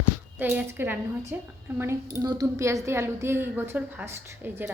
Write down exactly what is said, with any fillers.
তাই আজকে রান্না হচ্ছে, মানে নতুন পেঁয়াজ দিয়ে আলু দিয়ে এই বছর ফার্স্ট এই যে